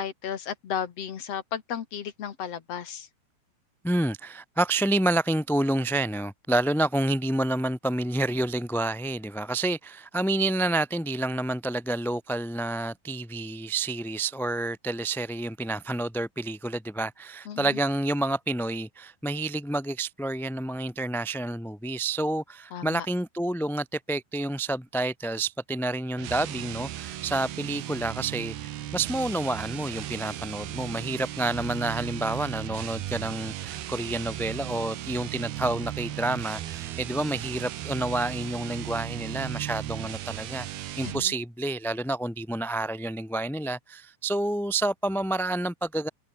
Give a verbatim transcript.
titles at dubbing sa pagtangkilik ng palabas? Hmm, actually malaking tulong siya, eh, 'no? Lalo na kung hindi mo naman pamilyar yung lengguwahe, 'di ba? Kasi aminin na natin 'di lang naman talaga local na T V series or teleserye yung pinapanood or pelikula, 'di ba? Mhm, Talagang yung mga Pinoy mahilig mag-explore 'yan ng mga international movies. So, tama. malaking tulong at epekto yung subtitles pati na rin yung dubbing, 'no, sa pelikula kasi mas maunawaan mo yung pinapanood mo. Mahirap nga naman na halimbawa nanonood ka ng Korean novela o yung tinatawag na K-drama, eh, 'di ba mahirap unawain yung lengguwahe nila, masyadong ano talaga, Mhm, imposible lalo na kung 'di mo naaral yung lengguwahe nila. So, sa pamamaraan ng paggaga